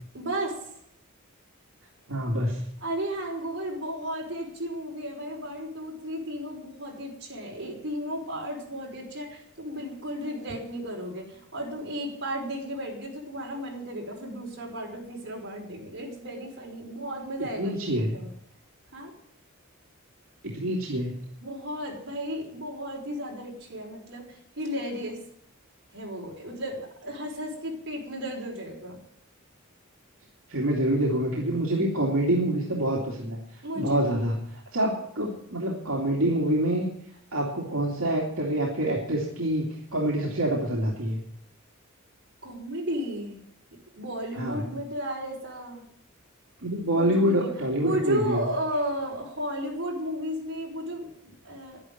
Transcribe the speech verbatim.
बस। हाँ बस। अरे हैंगओवर बहुत ही अच्छी मूवी है भाई, वन टू थ्री तीनों बहुत ही अच्छे हैं, एक तीनों पार्ट्स बहुत ही अच्छे हैं, तुम बिल्कुल रिग्रेट नहीं करोगे। और तुम एक पार्ट देख के बैठ गए तो तुम्हारा मन करेगा फिर दूसरा पार्ट और तीसरा पार्ट देखने का। इट्स वेरी फनी, बहुत मजा आएगा इतनी अच्छी है। तुमको। हाँ इतनी अच्छी है। बहुत भाई, बहुत ही ज्यादा अच्छी है, मतलब हिलेरियस है वो, मतलब हंस हंस के पेट में दर्द हो जाएगा। फिर मैं जरूर देखूंगा क्योंकि मुझे भी कॉमेडी मूवीज तो बहुत पसंद है, मुझे बहुत भी। ज़्यादा। अच्छा आपको मतलब कॉमेडी मूवी में आपको कौन सा एक्टर या फिर एक्ट्रेस की कॉमेडी सबसे ज़्यादा पसंद आती है? कॉमेडी बॉलीवुड हाँ में तो यार ऐसा, बॉलीवुड और टॉलीवुड वो जो कोई भी हो। हॉलीवुड मूवीज में वो जो